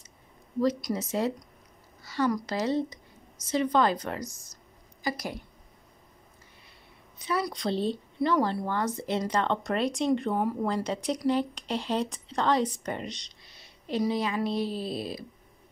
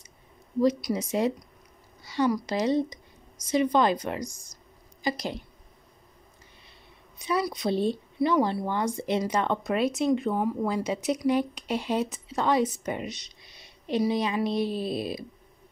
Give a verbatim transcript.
witnessed, humbled, survivors. Okay. Thankfully, no one was in the operating room when the Titanic hit the iceberg. إنه يعني